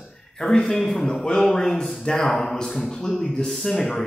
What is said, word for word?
Everything from the oil rings down was completely disintegrated.